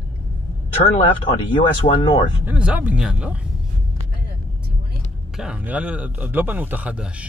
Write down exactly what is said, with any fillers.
Turn left onto U S one North. הנה, זה הבניין, לא? צבעוני? כן, נראה לי עוד לא בנו את החדש.